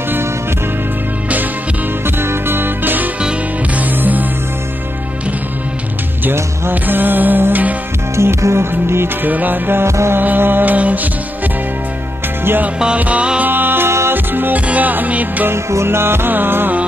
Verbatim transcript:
Jalan tiguh di teladas, ya palas munggah mi bengkuna.